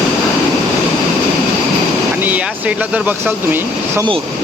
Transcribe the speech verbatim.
आणि या साईडला जर बघसाल तुम्ही समोर